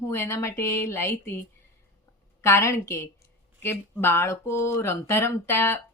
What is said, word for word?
હું એના માટે લાવી હતી કારણ કે કે બાળકો રમતા રમતા